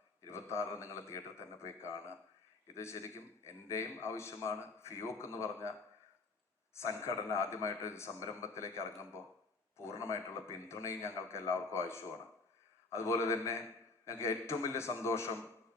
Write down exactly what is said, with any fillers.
ഇരുപത്തി ആറിന് നിങ്ങൾ തിയേറ്ററിൽ തന്നെ പോയി കാണുക. ഇത് ശരിക്കും എൻ്റെയും ആവശ്യമാണ്. ഫിയോക്ക് എന്ന് പറഞ്ഞ സംഘടന ആദ്യമായിട്ട് സംരംഭത്തിലേക്ക് ഇറങ്ങുമ്പോൾ പൂർണ്ണമായിട്ടുള്ള പിന്തുണയും ഞങ്ങൾക്ക് എല്ലാവർക്കും ആവശ്യമാണ്. അതുപോലെ തന്നെ ഞങ്ങൾക്ക് ഏറ്റവും വലിയ സന്തോഷം